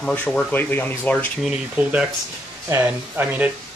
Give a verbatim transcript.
commercial work lately on these large community pool decks, and I mean it